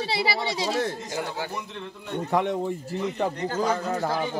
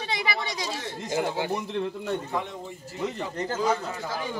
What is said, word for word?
মন্দিরের ভেতর না তাহলে ওই জিনিসটা